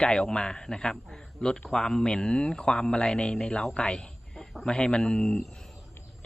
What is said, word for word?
ไก่ออกมานะครับลดความเหม็นความอะไรในในเล้าไก่ไม่ให้มัน